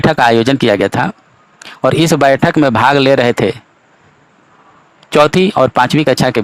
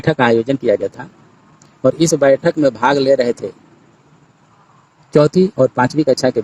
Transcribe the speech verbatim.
बैठक का आयोजन किया गया था और इस बैठक में भाग ले रहे थे चौथी और पाँचवीं कक्षा के